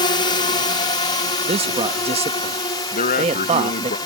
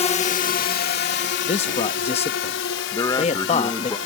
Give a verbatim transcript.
This brought discipline. They had thought that